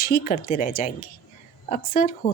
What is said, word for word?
ही करते रह जाएंगे। अक्सर हो